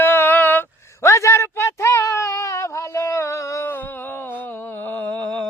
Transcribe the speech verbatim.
ও যার কথা ভালো